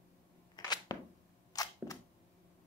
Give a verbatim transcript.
(no speech)